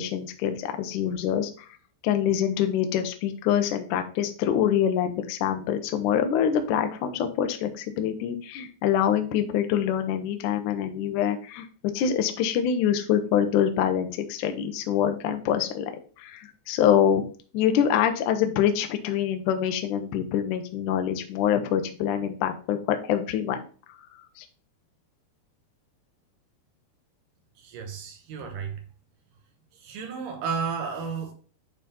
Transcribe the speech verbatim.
skills as users can listen to native speakers and practice through real life examples. So, moreover, the platform supports flexibility, allowing people to learn anytime and anywhere, which is especially useful for those balancing studies, work, and personal life. So, YouTube acts as a bridge between information and people, making knowledge more approachable and impactful for everyone. Yes, you are right. You know, uh, uh,